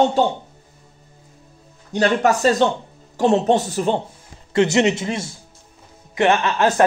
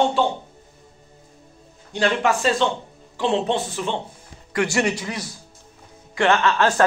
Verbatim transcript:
trente ans. Il n'avait pas seize ans, comme on pense souvent, que Dieu n'utilise qu'à un certain